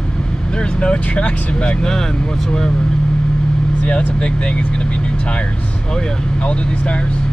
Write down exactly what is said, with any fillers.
There's no traction There's back there. None whatsoever. So yeah, that's a big thing, is going to be new tires. Oh yeah. How old are these tires?